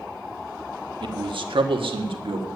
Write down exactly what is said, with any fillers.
It was troublesome to go